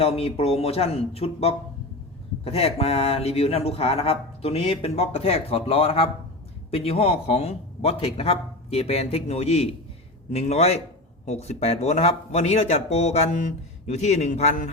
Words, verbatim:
เรามีโปรโมชั่นชุดบล็อกกระแทกมารีวิวแนะนำลูกค้านะครับตัวนี้เป็นบล็อกกระแทกถอดล้อนะครับเป็นยี่ห้อของ Botec นะครับ Japan Technology หนึ่งร้อยหกสิบแปดโวลต์นะครับวันนี้เราจัดโปรกันอยู่ที่ หนึ่งพัน